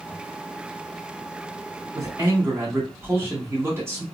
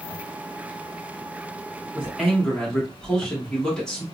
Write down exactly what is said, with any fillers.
With anger and repulsion, he looked at